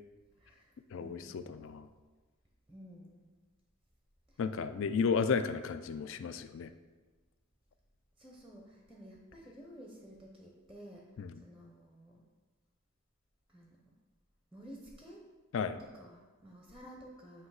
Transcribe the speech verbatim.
いや美味しそうだな。うん、なんかね、色鮮やかな感じもしますよね。そうそう。でもやっぱり料理する時って、うん。その、あの、盛り付けはい。とか、まあ、お皿とか、